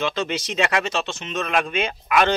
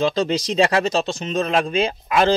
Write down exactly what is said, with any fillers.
যত বেশি দেখাবে তত সুন্দর লাগবে। আর